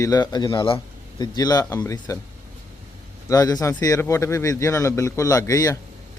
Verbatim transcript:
ਜ਼ਿਲ੍ਹਾ ਅਜਨਾਲਾ ਤੇ ਜ਼ਿਲ੍ਹਾ ਅੰਮ੍ਰਿਤਸਰ। ਰਾਜਸਥਾਨ ਏਅਰਪੋर्ट भी वीर जी उन्होंने बिल्कुल लग गई है।